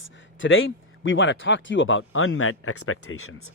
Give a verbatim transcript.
Today, we want to talk to you about unmet expectations.